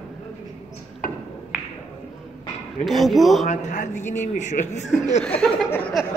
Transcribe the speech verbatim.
بابا دیگه نمیشد.